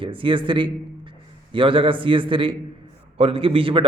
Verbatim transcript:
C H three, यह हो जाएगा सी एच थ्री और इनके बीच में